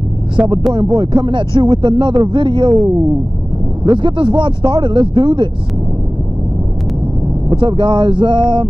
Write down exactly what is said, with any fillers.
Salvadorian boy coming at you with another video. Let's get this vlog started. Let's do this. What's up, guys? Uh,